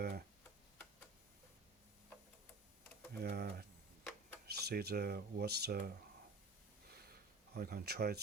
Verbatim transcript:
yeah, see the what's the I can try